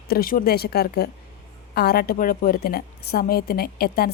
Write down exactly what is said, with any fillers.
തൃശ്ശൂർ ദേശക്കാർക്ക് ആറാട്ടുപുഴ പൂരത്തിന് സമയത്തിന് എത്താൻ